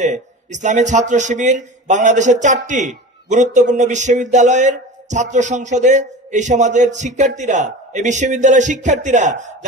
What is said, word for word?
ইসলামী ছাত্র শিবির বাংলাদেশের চারটি গুরুত্বপূর্ণ বিশ্ববিদ্যালয়ের ছাত্র সংসদে এই সমাজের শিক্ষার্থীরা, এই বিশ্ববিদ্যালয়ের শিক্ষার্থীরা